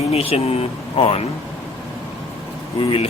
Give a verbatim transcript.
Ignition on, we will